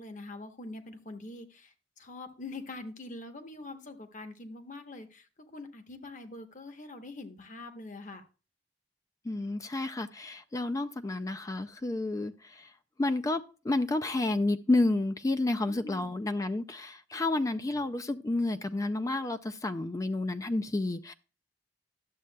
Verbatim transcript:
เลยนะคะว่าคุณเนี่ยเป็นคนที่ชอบ ในการกินแล้วก็มีความสุขกับการกินมากๆเลยคือคุณอธิบายเบอร์เกอร์ให้เราได้เห็นภาพเลยอะค่ะอืมใช่ค่ะแล้วนอกจากนั้นนะคะคือมันก็มันก็แพงนิดหนึ่งที่ในความรู้สึกเราอืมดังนั้นถ้าวันนั้นที่เรารู้สึกเหนื่อยกับงานมากๆเราจะสั่งเมนูนั้นทันที